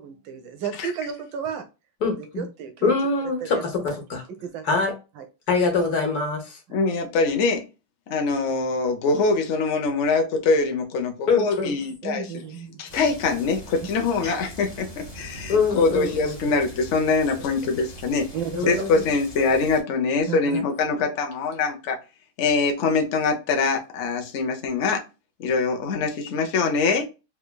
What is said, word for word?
っていう雑空間のことは、うん、よっていう気持ちをそっかそっかそっか。はい。はい。ありがとうございます。うん、やっぱりね、あのー、ご褒美そのものをもらうことよりも、このご褒美に対する期待感ね、こっちの方が行動しやすくなるって、そんなようなポイントですかね。節子先生、ありがとうね。それに他の方もなんか、えー、コメントがあったら、あすいませんが、いろいろお話ししましょうね。